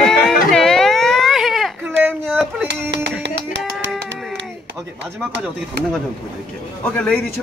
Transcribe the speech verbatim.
네. 클레임요, 플리즈. 오케이, 마지막까지 어떻게 덮는 건지 보여드릴게요. 오케이, 레이디